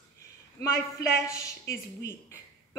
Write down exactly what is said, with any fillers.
My flesh is weak,